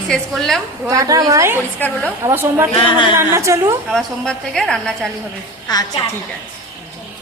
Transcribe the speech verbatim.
শেষ করলাম, পরিষ্কার হলো। আবার সোমবার থেকে রান্না চালু, আবার সোমবার থেকে রান্না চালু হবে। আচ্ছা ঠিক আছে।